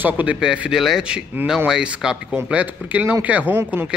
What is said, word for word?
Só que o D P F delete não é escape completo, porque ele não quer ronco, não quer